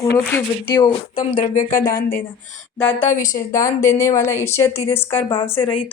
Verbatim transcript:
गुणों की वृद्धि हो, उत्तम द्रव्य का दान देना। दाता विशेष, दान देने वाला ईर्ष्या तिरस्कार भाव से रहित